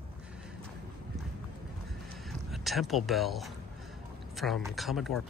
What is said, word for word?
A temple bell from Commodore